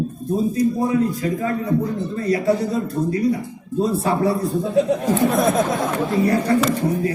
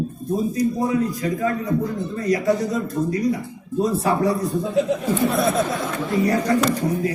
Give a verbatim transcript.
दोन तीन पोरांनी छेड काढली ना पुढे तुम्ही एखाद्या जर ठेवून दिली ना दोन सापडा सुद्धा एखाद्या ठेवून द्या.